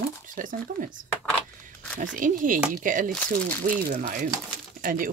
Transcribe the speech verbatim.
Oh, just let us know in the comments. Now, so in here you get a little Wii remote, and it will